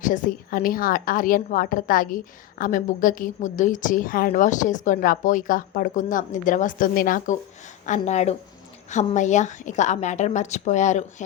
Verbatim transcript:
రాక్షసి అని ఆర్యన్ వాటర్ తాగి ఆమె బుగ్గకి ముద్దు ఇచ్చి హ్యాండ్ వాష్ చేసుకొని రాపో, ఇక పడుకుందాం, నిద్ర వస్తుంది నాకు అన్నాడు. అమ్మయ్య, ఇక ఆ మ్యాటర్ మర్చిపోయారు.